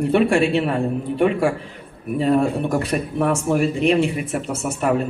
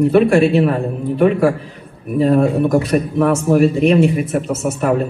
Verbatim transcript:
Не только оригинален, не только, ну как сказать, на основе древних рецептов составлен,